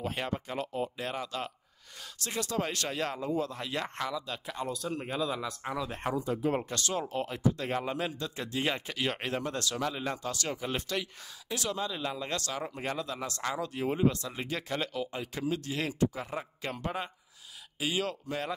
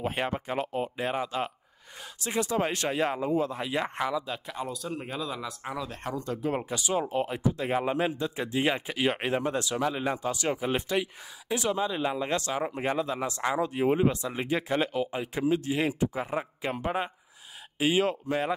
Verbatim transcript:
waxyaabo kale oo dheeraad ah si kastaba isha ayaa lagu wada hayaa xaaladda ka aloosan magaalada Laascaanood ee xarunta gobolka Sool oo ay ku dagaalameen dadka deegaanka iyo ciidamada Somaliland taasi oo kaliftay in Somaliland laga saaro magaalada Laascaanood iyo waliba saldhigyo kale oo ay ka mid yihiin Tukaraq Gambara iyo meelo